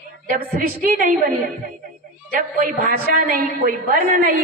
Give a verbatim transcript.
जब सृष्टि नहीं बनी थी, जब कोई भाषा नहीं, कोई वर्ण नहीं,